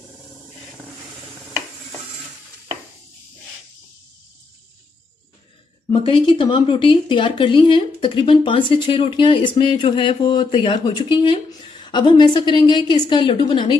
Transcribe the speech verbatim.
मकई की तमाम रोटी तैयार कर ली हैं। तकरीबन पांच से छह रोटियां इसमें जो है वो तैयार हो चुकी हैं। अब हम ऐसा करेंगे कि इसका लड्डू बनाने